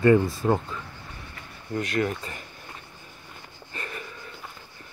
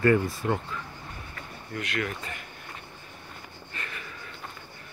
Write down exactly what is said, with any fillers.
Devil's Rock. И uživajte.